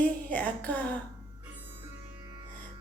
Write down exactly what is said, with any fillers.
একা